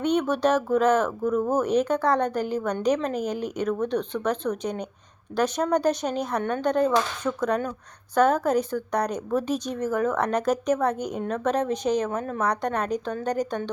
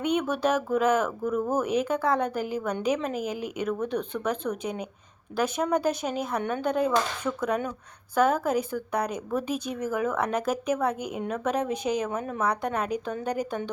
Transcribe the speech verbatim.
ರವಿ ಬುಧ ಗುರ ಗುರುವು ಏಕಕಾಲದಲ್ಲಿ ಒಂದೇ ಮನೆಯಲ್ಲಿ ಇರುವುದು ಶುಭ ಸೂಚನೆ. ದಶಮದ ಶನಿ ಹನ್ನೊಂದರ ಶುಕ್ರನು ಸಹಕರಿಸುತ್ತಾರೆ. ಬುದ್ಧಿಜೀವಿಗಳು ಅನಗತ್ಯವಾಗಿ ಇನ್ನೊಬ್ಬರ ವಿಷಯವನ್ನು ಮಾತನಾಡಿ ತೊಂದರೆ ತಂದು